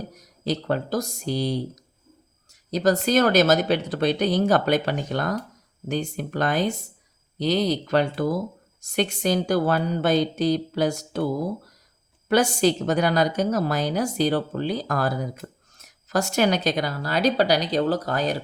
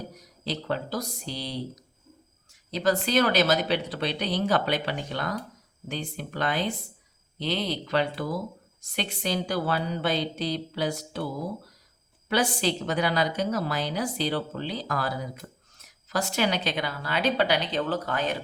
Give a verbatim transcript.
Equal to C. இப்போ சியினுடைய மதிப்பு எடுத்துகிட்டு போயிட்டு இங்கே அப்ளை பண்ணிக்கலாம். This employs A equal to six into one by D plus two plus சிக்கு பதிலாக என்ன இருக்குங்க மைனஸ் ஜீரோ புள்ளி ஆறுன்னு இருக்குது. ஃபஸ்ட்டு என்ன கேட்குறாங்கன்னா அடிப்பட்ட அன்றைக்கி எவ்வளோ காயம் இருக்கும்